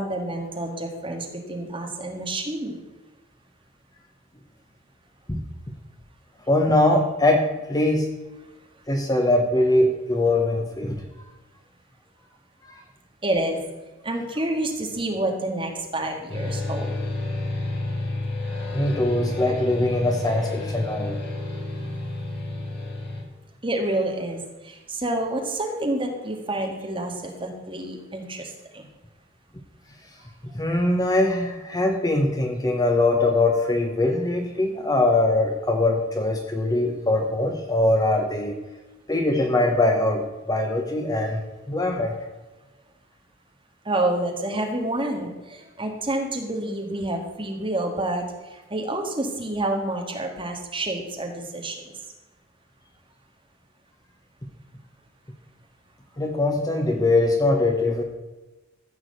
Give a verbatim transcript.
fundamental difference between us and machine. For now, at least, it's a rapidly evolving field. It is. I'm curious to see what the next five years hold. Me too, it's like living in a science fiction novel. It really is. So, what's something that you find philosophically interesting? Hmm, I have been thinking a lot about free will lately. Are our choice truly our own, or are they predetermined by our biology and environment? Oh, that's a heavy one. I tend to believe we have free will, but I also see how much our past shapes our decisions. The constant debate is not it. If